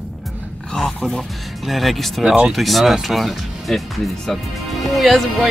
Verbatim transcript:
Kako da... Gle, registrovan auto i sve, čovjek. E, vidi sad. U, ja se bojim.